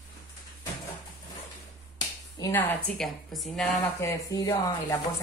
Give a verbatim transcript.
Y nada, chicas, pues sin nada más que deciros, y la cosa